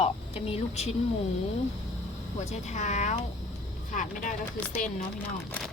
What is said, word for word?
จะมีลูกชิ้นหมูหัวไชเท้าขาดไม่ได้ก็คือเส้นเนาะพี่น้อง